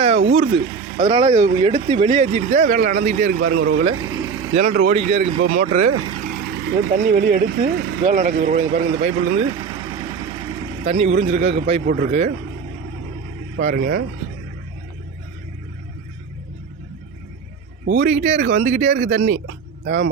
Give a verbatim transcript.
ஊறுது, அதனால் எடுத்து வெளியேற்றிட்டு தான் வேலை நடந்துக்கிட்டே இருக்குது. பாருங்கள் உறவுகளை, ஜெனரேட்டர் ஓடிக்கிட்டே இருக்குது. இப்போ மோட்ரு தண்ணி வெளியே எடுத்து வேலை நடக்குது உறவுகளை. பாருங்கள், இந்த பைப்புலேருந்து தண்ணி உறிஞ்சிருக்க பைப் போட்டிருக்கு பாருங்கள். ஊறிக்கிட்டே இருக்குது, வந்துக்கிட்டே இருக்குது தண்ணி. ஆமாம்.